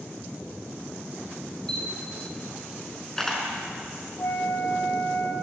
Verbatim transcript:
(no speech)